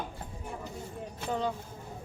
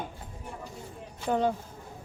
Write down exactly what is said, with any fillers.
চলো।